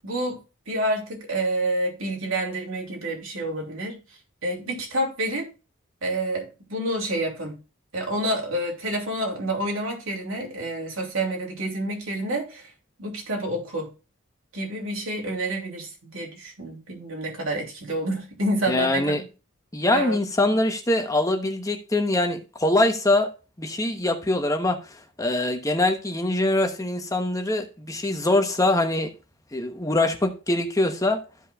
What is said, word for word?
Bu bir artık, eee, bilgilendirme gibi bir şey olabilir. Eee, bir kitap verip, eee, bunu şey yapın, eee, ona, eee, telefonla oynamak yerine, eee, sosyal medyada gezinmek yerine bu kitabı oku gibi bir şey önerebilirsin diye düşündüm. Bilmiyorum ne kadar etkili olur. İnsanlara ne kadar Yani yani faydalı insanlar, işte, alabileceklerini, yani, kolaysa bir şey yapıyorlar ama, eee, genellikle yeni jenerasyon insanları bir şey zorsa, hani, eee, uğraşmak gerekiyorsa